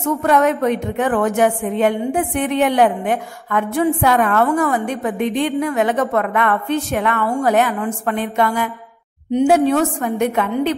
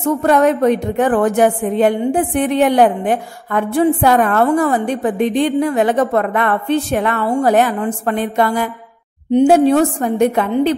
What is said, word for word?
சூப்பராகவே போயிட்டுருக்க ரோஜா சீரியல். இந்த சீரியலில் இருந்து அர்ஜுன் சார் அவங்க வந்து இப்போ திடீர்னு விலக போகிறதா அஃபிஷியலாக அவங்களே அனௌன்ஸ் பண்ணியிருக்காங்க. இந்த நியூஸ் வந்து கண்டிப்பாக